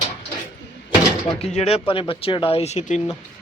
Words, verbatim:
ਬਾਕੀ ਜਿਹੜੇ ਆਪਾਂ ਨੇ ਬੱਚੇ ਉਡਾਏ ਸੀ ਤਿੰਨ